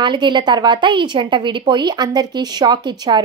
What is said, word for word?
నాలుగేళ్ల తర్వాత ఈ జంట విడిపోయి అందరికీ షాక్ ఇచ్చారు.